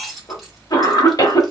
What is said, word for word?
(no speech)